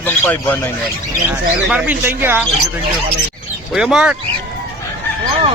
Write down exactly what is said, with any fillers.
five one nine one. Marvin, thank you ha. Thank you, thank you. Kuya Mark.